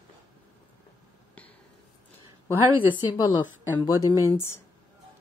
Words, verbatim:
Buhari is a symbol of embodiment